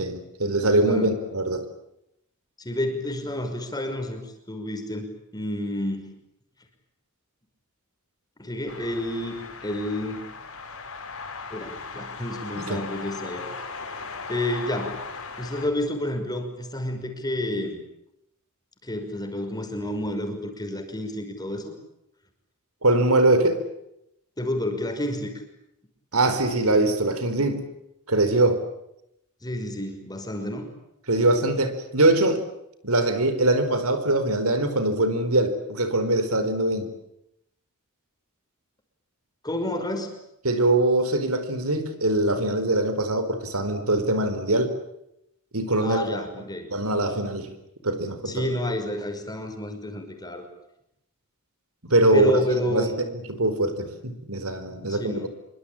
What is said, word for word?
le salió muy bien, la verdad. Sí, de, de hecho, nada más, de hecho, estaba viendo, no sé si tú viste, mmm, que, que el, el, eh, ya, ustedes han visto, por ejemplo, esta gente que, que pues, sacó como este nuevo modelo de fútbol, que es la Kings League y todo eso. ¿Cuál modelo de qué? De fútbol, que es la Kings League. Ah, sí, sí, la he visto, la Kings League creció. Sí, sí, sí, bastante, ¿no? Creció bastante. Yo, de hecho, la seguí el año pasado, creo, a final de año, cuando fue el Mundial, porque Colombia le estaba yendo bien. ¿Cómo, cómo otra vez? Que yo seguí la Kings League el, a finales del año pasado porque estaban en todo el tema del Mundial y Colombia, ah, ya, okay. Bueno, a la final perdieron. Sí, no, ahí, ahí estábamos más interesante, claro. Pero, pero, pero... es un equipo fuerte en esa, en esa sí, no.